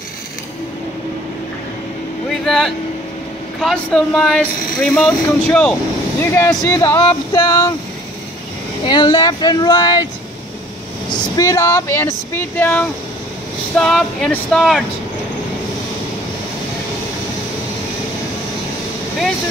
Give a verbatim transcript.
With that customized remote control, you can see the up, down, and left and right, speed up and speed down, stop and start. This is